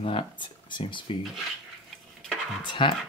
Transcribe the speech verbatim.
That seems to be intact.